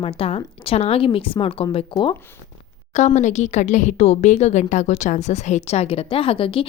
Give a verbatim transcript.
ಮಾಡ್ತಾ ಚೆನ್ನಾಗಿ ಮಿಕ್ಸ್ ಮಾಡ್ಕೊಬೇಕು. ಕಾಮನಾಗಿ ಕಡಲೆ ಹಿಟ್ಟು ಬೇಗ ಗಂಟಾಗೋ ಚಾನ್ಸಸ್ ಹೆಚ್ಚಾಗಿರುತ್ತೆ. ಹಾಗಾಗಿ